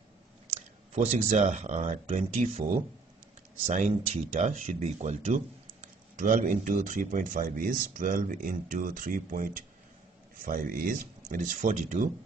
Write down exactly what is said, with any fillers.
four six are twenty-four. Sine theta should be equal to twelve into three point five is twelve into three point five is it is forty-two.